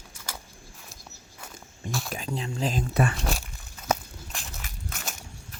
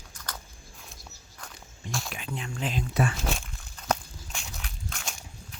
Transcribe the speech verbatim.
บรรยากาศยามแรงจ้ะ